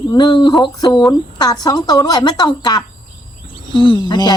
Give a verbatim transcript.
หนึ่งหกศูนย์ตัดสองตัวด้วยไม่ต้องกลับอืมแม่